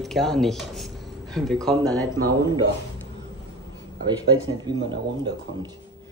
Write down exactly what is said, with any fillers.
Gar nichts. Wir kommen da nicht mal runter. Aber ich weiß nicht, wie man da runterkommt.